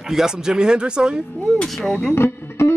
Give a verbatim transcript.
You got some Jimi Hendrix on you? Ooh, sure do.